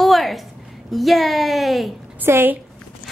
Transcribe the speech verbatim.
fourth. Yay! Say